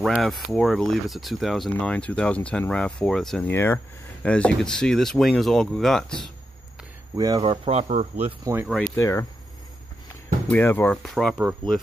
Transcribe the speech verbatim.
RAV four, I believe it's a two thousand nine, two thousand ten RAV four that's in the air. As you can see, this wing is all guts. We have our proper lift point right there. We have our proper lift